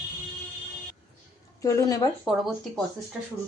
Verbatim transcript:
চলুন এবার পরবর্তী প্রসেসটা শুরু